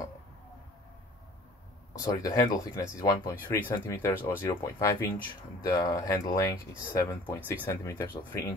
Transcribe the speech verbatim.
sorry, the handle thickness is one point three centimeters or zero point five inch. The handle length is seven point six centimeters or three